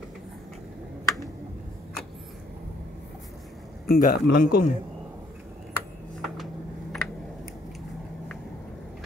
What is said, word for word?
Enggak melengkung.